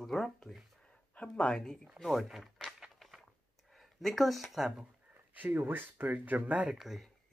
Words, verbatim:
Abruptly, Hermione ignored him. "Nicholas Flamel," she whispered dramatically.